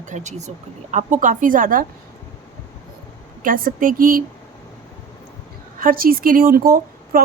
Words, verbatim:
है चीज़ों के लिए। आपको काफ़ी ज़्यादा कह सकते हैं कि हर चीज़ के लिए उनको